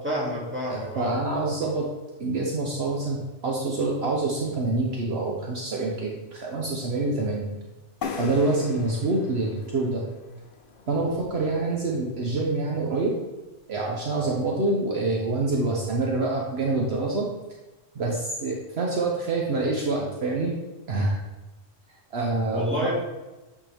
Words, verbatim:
فاهمك فاهمك اه. فانا عاوز اظبط الجسم والصلاه مثلا، عاوز توصل، عاوز اوصل ثمانين كيلو او خمسة وسبعين كيلو، خمسة وسبعين و80. فده الوزن المظبوط للطول ده. فانا بفكر يعني انزل الجيم يعني قريب، يعني علشان اظبطه و- وانزل واستمر بقى بجانب الدراسه. بس في نفس الوقت خايف ما الاقيش وقت، فاهمني؟ آه. والله